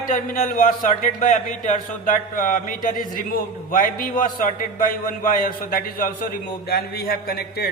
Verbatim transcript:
terminal was shorted by ammeter, so that uh, meter is removed. Y B was shorted by one wire, so that is also removed, and we have connected